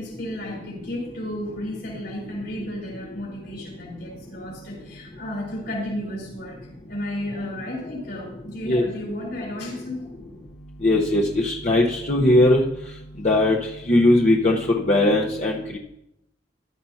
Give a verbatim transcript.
feel like a gift to reset life and rebuild the motivation that gets lost uh, through continuous work. Am I uh, right? Like, uh, do you have, Yes, do you want to add on to something? yes, yes. It's nice to hear that you use weekends for balance and